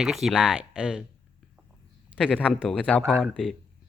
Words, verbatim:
ก็ขี่ลายเออเธอก็ทำตัวกับเจ้าพรติ